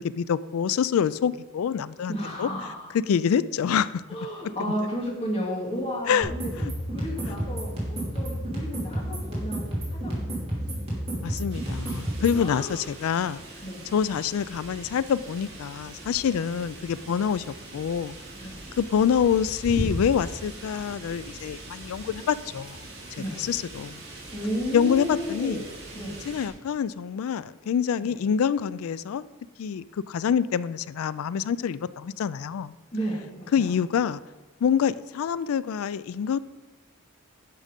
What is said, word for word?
믿었고 스스로를 속이고 남들한테도 그렇게 얘기를 했죠. 아 근데 그러셨군요. 우와. 근데 그리고 나서 어떤 그리고 나서 전혀 좀 사랑을 하시게 맞습니다. 그리고 나서 제가 네. 저 자신을 가만히 살펴보니까 사실은 그게 번아웃이었고 그 번아웃이 왜 왔을까를 이제 많이 연구를 해 봤죠, 제가 네. 스스로. 연구를 해 오. 봤더니 네. 제가 약간 정말 굉장히 인간관계에서 특히 그 과장님 때문에 제가 마음의 상처를 입었다고 했잖아요. 네. 그 맞아요. 이유가 뭔가 이 사람들과의 인간